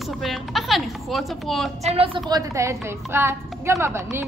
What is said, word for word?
ספר, אך הנכפות ספרות. הם לא ספרות את העד ואפרת, גם הבנים